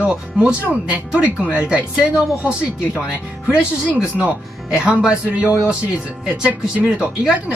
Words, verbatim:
もちろんね、トリックもやりたい、性能も欲しいっていう人はね、フレッシュシングスの、えー、販売するヨーヨーシリーズ、えー、チェックしてみると意外とね、